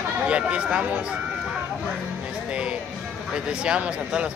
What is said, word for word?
Y aquí estamos. Este, les deseamos a todas las